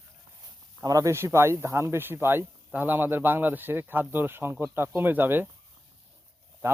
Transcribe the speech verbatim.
আমরা বেশি পাই, ধান বেশি পাই, তাহলে আমাদের বাংলাদেশে খাদ্য সংকটটা কমে যাবে।